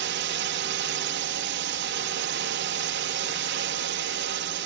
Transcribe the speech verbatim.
(no speech)